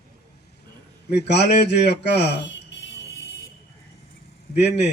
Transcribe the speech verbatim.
మీ college యొక్క దీన్ని